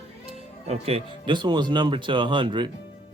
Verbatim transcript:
Okay, this one was numbered to one hundred.